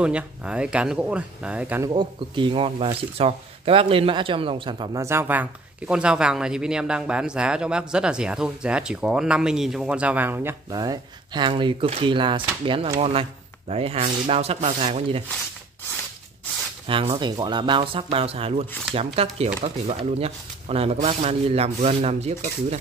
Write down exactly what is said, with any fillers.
luôn nhá. Đấy, cán gỗ này, đấy, cán gỗ cực kỳ ngon và xịn sò. Các bác lên mã cho em dòng sản phẩm là dao vàng. Cái con dao vàng này thì bên em đang bán giá cho bác rất là rẻ thôi, giá chỉ có năm mươi nghìn cho một con dao vàng thôi nhá. Đấy, hàng thì cực kỳ là sắc bén và ngon này. Đấy, hàng thì bao sắc bao xài có gì này. Hàng nó phải gọi là bao sắc bao xài luôn, chém các kiểu các thể loại luôn nhá. Con này mà các bác mang đi làm vườn làm giếc các thứ này,